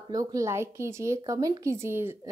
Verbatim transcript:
आप लोग लाइक कीजिए, कमेंट कीजिए